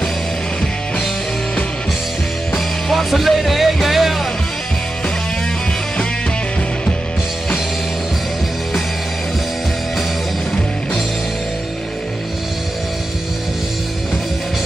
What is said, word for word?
What's a lady, yeah.